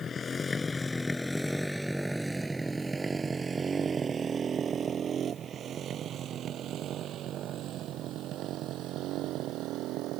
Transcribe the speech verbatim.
(no speech)